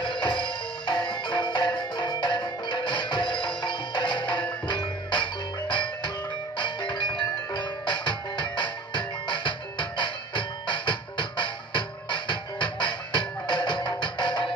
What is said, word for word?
(no speech)